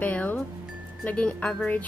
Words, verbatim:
Pel. Naging average